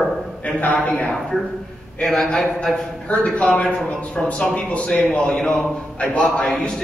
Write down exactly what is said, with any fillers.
and packing after. And I, I've, I've heard the comment from, from some people saying, well, you know, I, bought, I used to